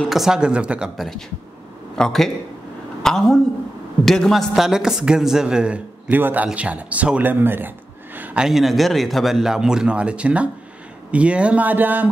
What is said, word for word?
ቅሳ ገንዘብ ተቀበለች ኦኬ አሁን ደግማ ስታለቅስ ገንዘብ ሊወጣ አልቻለም ሰው ለመዳት አይ ነገር የተበላ ሙድ ነው አለችና የማዳም